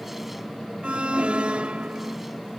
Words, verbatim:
(no speech)